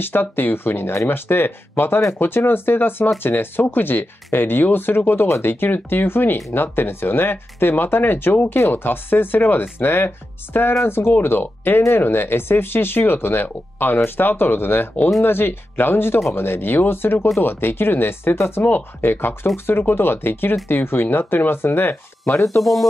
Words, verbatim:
したっていう風になりまして、またね、こちらのステータスマッチね、即時、えー、利用することができるっていう風になってるんですよね。で、またね、条件を達成すればですね、スタイランスゴールド、エーエヌエー のね、エスエフシー 修行とね、あの、した後のとね、同じラウンジとかもね、利用することができるね、ステータスも、えー、獲得することができるっていう風になっておりますんで、マリオットボンボ